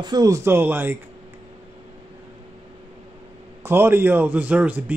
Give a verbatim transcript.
I feel as though like Claudio deserves to be